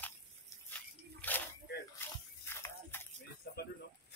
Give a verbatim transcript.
May isa pa dun, no?